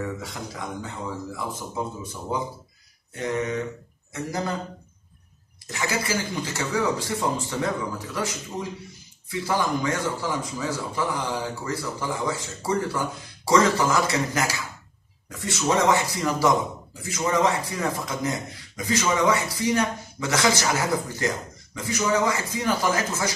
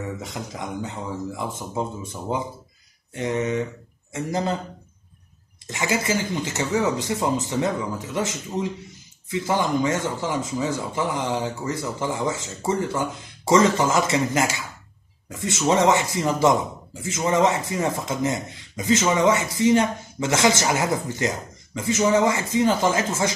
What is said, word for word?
دخلت على المحور الاوسط برضه وصورت، انما الحاجات كانت متكرره بصفه مستمره، ما تقدرش تقول في طلعه مميزه او طلعه مش مميزه او طلعه كويسه او طلعه وحشه. كل طلع... كل الطلعات كانت ناجحه، مفيش ولا واحد فينا اتضرب، مفيش ولا واحد فينا فقدناه، مفيش ولا واحد فينا ما دخلش على الهدف بتاعه، مفيش ولا واحد فينا طلعته فشل.